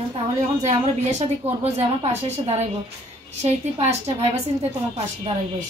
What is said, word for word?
তাহলে এখন যে আমরা বিয়ে শাদী করবো, যে আমার পাশে এসে দাঁড়াইবো, সেইটি পাঁচটা ভাইবা চিন্তে তোমার পাশে দাঁড়াইবো।